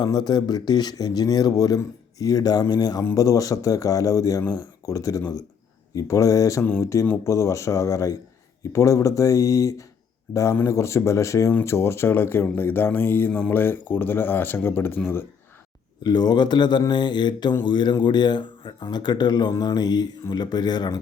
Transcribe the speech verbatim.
അന്നത്തെ British engineer പോലും ഈ ഡാമിന് അമ്പത് വർഷത്തെ കാലാവധിയാണ് കൊടുത്തിരുന്നത്. ഇപ്പോൾ ഏകദേശം നൂറ്റി മുപ്പത് വർഷമാകാറായി. ഇപ്പോൾ ഇവിടുത്തെ ഈ ഡാമിന് കുറച്ച് ബലക്ഷയവും ചോർച്ചകളൊക്കെ ഉണ്ട്. ഇതാണ് ഈ നമ്മളെ കൂടുതൽ ആശങ്കപ്പെടുത്തുന്നത്. ലോകത്തിലെ തന്നെ ഏറ്റവും ഉയരം കൂടിയ അണക്കെട്ടുകളിൽ ഒന്നാണ് ഈ മുല്ലപ്പെരിയാർ അണക്കെട്ട്.